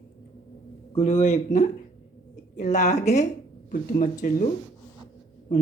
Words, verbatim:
కుడివైపున ఇలాగే పుట్టుమచ్చలు